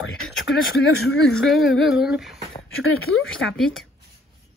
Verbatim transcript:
Chocolat, chocolat, chocolat, chocolat, chocolat, chocolat. Chocolat, can you stop it?